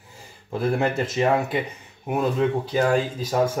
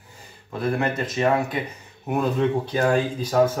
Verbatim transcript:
Potete metterci anche uno o due cucchiai di salsa